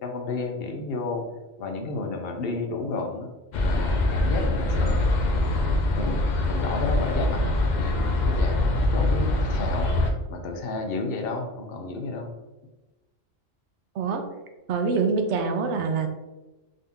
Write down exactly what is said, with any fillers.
trong công ty em nhảy vô và những cái người nào mà đi đủ rộng cảm giác là sợ rõ đó là da mặt không biết thẹo mà từ xa dữ vậy đâu, không còn dữ vậy đâu. Ủa rồi ví dụ như bay chào á là là